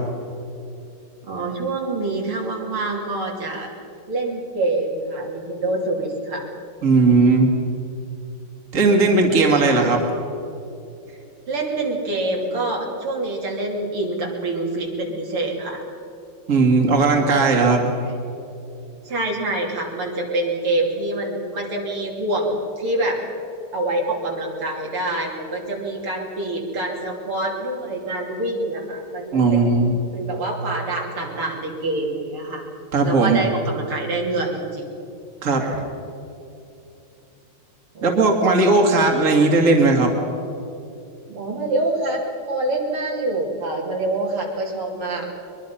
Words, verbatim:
อ๋อช่วงนี้ถ้าว่างๆก็จะเล่นเกมค่ะ Nintendo Switch ค่ะอืมเล่นเล่นเป็นเกมอะไรล่ะครับเล่นเป็นเกมก็ช่วงนี้จะเล่นอินกับ Ring Fit เป็นพิเศษค่ะอืมออกกำลังกายเหรอครับใช่ใช่ค่ะมันจะเป็นเกมที่มันมันจะมีห่วงที่แบบเอาไว้ออกกำลังกายได้มันก็จะมีการปีนการสควอตด้วยการวิ่งนะคะก็จะอ๋อเป็นเป็นแบบว่าฝ่าด่านต่างๆในเกมอย่างเงี้ยค่ะครับแล้วผมก็ได้ออกกำลังกายได้เหงื่อจริงครับแล้วพวกมาริโอคาร์ทอะไรอย่างนี้ได้เล่นไหมครับๆหมอมาริโอคัทพอเล่นบ้างอยู่ค่ะมาริโอคัทก็ชอบมาก